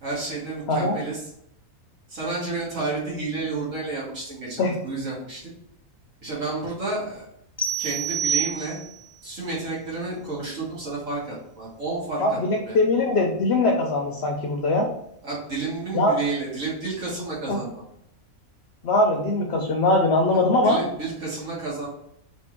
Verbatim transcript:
Her şeyde mükemmeliz. Sen önce beni tarihte hileyle hurdayla yapmıştın geçen. Bu yüzden yapmıştık. İşte ben burada kendi bileğimle tüm yeteneklerimi konuşturdum, sana fark attım. on fark attım. Bilek demeyelim de dilimle kazandın sanki burada ya. Abi dilimin bileğiyle, dilim, dil kasımla kazandım. Ne yapıyorsun? Dil mi kasıyorsun? Ne yapıyorsun? Anlamadım ama. Dil, dil kasımla kazandım.